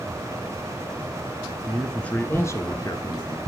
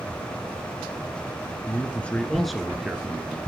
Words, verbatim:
The infantry also were careful.